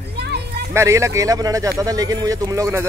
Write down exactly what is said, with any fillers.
मैं रील अकेला बनाना चाहता था, लेकिन मुझे तुम लोग नजर